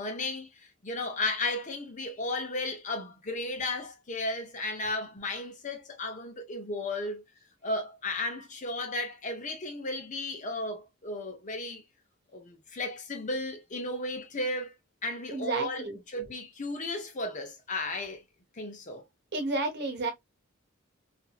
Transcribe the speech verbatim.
Learning, you know, I, I think we all will upgrade our skills and our mindsets are going to evolve. uh, I, I'm sure that everything will be uh, uh, very um, flexible, innovative, and we all Exactly. should be curious for this. I think so. Exactly, exactly.